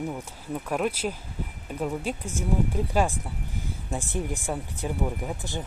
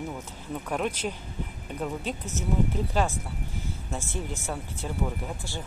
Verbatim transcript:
Ну вот, ну короче, голубика зимует прекрасно на севере Санкт-Петербурга. Это же